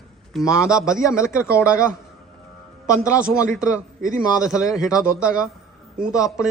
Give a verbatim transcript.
ਮਾਂ ਦਾ ਵਧੀਆ milk record ਹੈਗਾ, ਪੰਦਰਾਂ ਸੋਲਾਂ ਲੀਟਰ ਇਹਦੀ ਮਾਂ ਦੇ ਥੱਲੇ ਹੇਠਾਂ ਦੁੱਧ ਹੈਗਾ। ਉਹ ਤਾਂ ਆਪਣੇ